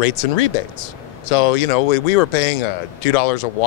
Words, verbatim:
rates and rebates. So, you know, we, we were paying uh, two dollars a watt.